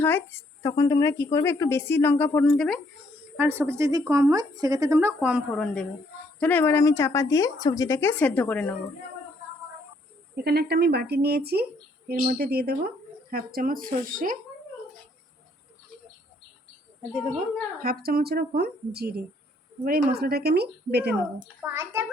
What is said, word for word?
হয় তখন তোমরা কি করবে, একটু বেশি লঙ্কা ফোড়ন দেবে, আর সবজি যদি কম হয় সেক্ষেত্রে তোমরা কম ফোড়ন দেবে। চলো এবার আমি চাপা দিয়ে সবজিটাকে সেদ্ধ করে নেব। এখানে একটা আমি বাটি নিয়েছি, এর মধ্যে দিয়ে দেবো হাফ চামচ সর্ষে, আর দিয়ে দেবো হাফ চামচেরও কম জিরে। এবার এই মশলাটাকে আমি বেটে নেব।